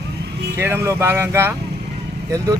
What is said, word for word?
చేయడంలో భాగంగా ఎల్దుర్తి